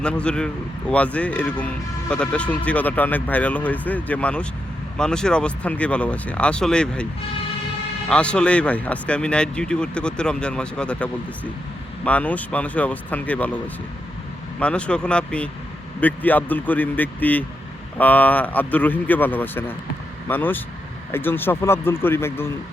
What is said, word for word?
হান্নান হুজুরের ওয়াজে এরকম কথাটা শুনছি, কথাটা অনেক ভাইরাল হয়েছে যে মানুষ মানুষের অবস্থানকে ভালোবাসে। আসলেই ভাই, আসলেই ভাই, আজকে আমি নাইট ডিউটি করতে করতে রমজান মাসে কথাটা বলতেছি, মানুষ মানুষের অবস্থানকে ভালোবাসে। মানুষ কখনো আপনি ব্যক্তি আব্দুল করিম, ব্যক্তি আব্দুর রহিমকে ভালোবাসে না। মানুষ একজন সফল আব্দুল করিম, একজন